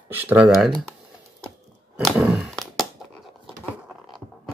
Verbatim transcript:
stradale.